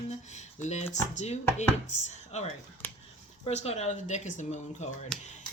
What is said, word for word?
Let's do it. All right. First card out of the deck is the Moon card.